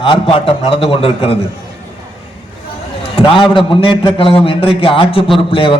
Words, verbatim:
ஆர்ப்பாட்டம் நடந்து கொண்டிருக்கிறது. திராவிட முன்னேற்ற கழகம் இன்றைக்கு ஆட்சி பொறுப்பிலே